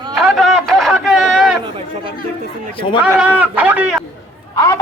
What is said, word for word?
সাদা পোশাকে